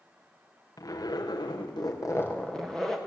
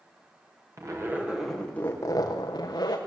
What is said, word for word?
(no speech)